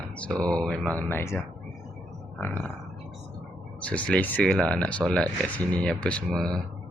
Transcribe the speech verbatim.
So memang nice lah. ha. So selesa lah nak solat kat sini apa semua.